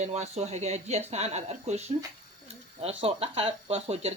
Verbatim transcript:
waan soo hagaajiyaa saan aad arkaysin soo dhaqa waa soo jar